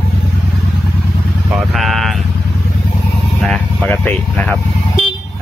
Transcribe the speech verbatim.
ขอทางนะปกตินะครับ